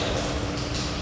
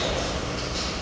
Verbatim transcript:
(no speech)